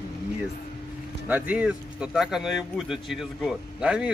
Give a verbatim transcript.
Есть. Надеюсь, что так оно и будет через год. Да, Миш?